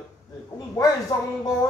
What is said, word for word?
cũng quay xong thôi.